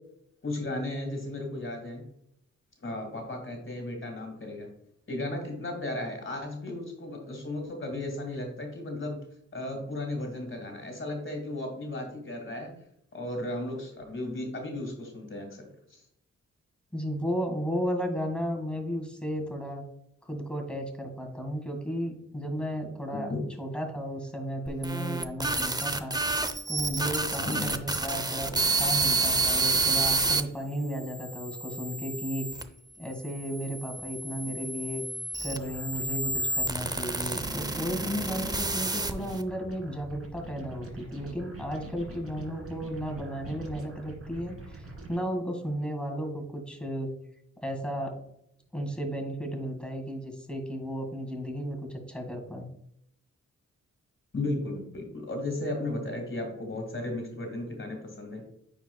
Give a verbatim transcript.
कुछ गाने हैं जैसे मेरे को याद है, आ, पापा कहते हैं बेटा नाम करेगा। ये गाना कितना प्यारा है, आज भी उसको सुनो तो कभी ऐसा नहीं लगता कि मतलब आ, पुराने वर्जन का गाना, ऐसा लगता है कि वो अपनी बात ही कर रहा है। और हम लोग अभी भी अभी भी उसको सुनते हैं अक्सर। जी, वो वो वाला गाना मैं भी उससे थोड़ा खुद को अटैच कर पाता हूँ, क्योंकि जब मैं थोड़ा छोटा था उस समय पे जब मैं वो गाना सुनता था, तो मुझे काफ़ी तरह का थोड़ा उत्साह मिलता था और थोड़ा आँखों में पानी भी आ जाता था उसको सुन के कि ऐसे मेरे पापा इतना मेरे लिए कर रहे हैं, मुझे भी कुछ करना चाहिए। तो कोई भी गाने को सुन के थोड़ा अंदर में एक जागरूकता पैदा होती थी। लेकिन आजकल के गानों को ना बनाने में मेहनत लगती है, ना उनको सुनने वालों को कुछ ऐसा उनसे बेनिफिट मिलता है कि जिससे कि वो अपनी ज़िंदगी में कुछ अच्छा कर पाए। बिल्कुल बिल्कुल। और जैसे आपने बताया कि आपको बहुत सारे मिक्स्ड वर्जन के गाने पसंद है,